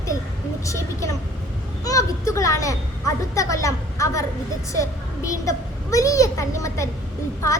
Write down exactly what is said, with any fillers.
നിക്ഷേപിക്കണം. ആ വിത്തുകളാണ് അടുത്ത കൊല്ലം അവർ വിതച്ച് വീണ്ടും വലിയ തണ്ണിമത്തൻ ഉൽപാദനം